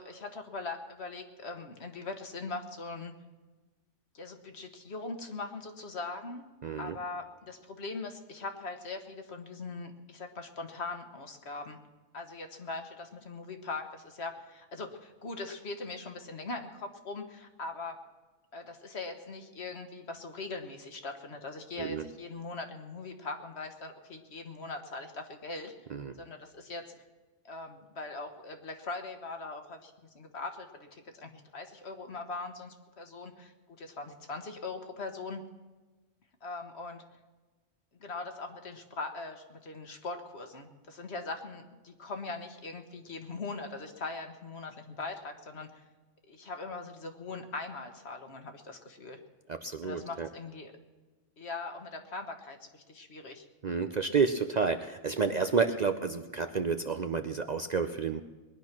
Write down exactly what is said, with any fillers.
Ich hatte auch überla überlegt, ähm, inwieweit es Sinn macht, so 'n ja, so Budgetierung zu machen sozusagen. Mhm. Aber das Problem ist, ich habe halt sehr viele von diesen, ich sage mal, spontanen Ausgaben. Also jetzt zum Beispiel das mit dem Moviepark, das ist ja also gut, das schwirrte mir schon 'n bisschen länger im Kopf rum, aber, äh, das ist ja jetzt nicht irgendwie, was so regelmäßig stattfindet. Also, ich gehe ja jetzt Mhm. nicht jeden Monat in 'n Moviepark und weiß dann: „Okay, jeden Monat zahle ich dafür Geld“, Mhm. sondern das ist jetzt, ähm weil auch, äh, Black Friday war, darauf habe ich 'n bisschen gewartet, weil die Tickets eigentlich dreißig Euro immer waren sonst pro Person. Gut, jetzt waren sie zwanzig Euro pro Person. Ähm, und genau das auch mit den Spra äh, mit den Sportkursen. Das sind ja Sachen, die kommen ja nicht irgendwie jeden Monat. Also, ich zahle ja nicht 'n monatlichen Beitrag, sondern ich habe immer so diese hohen Einmalzahlungen, habe ich das Gefühl. Und das Absolut, macht's ja. irgendwie ja, auch mit der Planbarkeit so richtig schwierig. Mhm, verstehe ich total. Also, ich meine erst mal, ich glaube also, grad wenn du jetzt auch noch mal diese Ausgabe für den